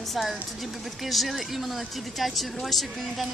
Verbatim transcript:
Не знаю, тоді б батьки жили іменно на ті дитячі гроші, якби ніде не